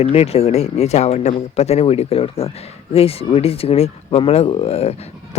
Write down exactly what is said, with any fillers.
എണ്ണ ഇട്ടിക്കണേ ഇനി ചാവണ്ട നമുക്ക് ഇപ്പം തന്നെ വീഡിയോക്ക് കൊടുക്കാം ഗൈസ് വീഡിയോ വെച്ചിക്കണേ നമ്മളെ